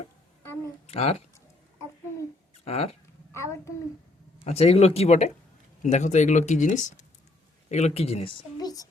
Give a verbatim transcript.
আর আর আচ্ছা এগুলো কি বটে? দেখো তো এগুলো কি জিনিস? এগুলো কি জিনিস?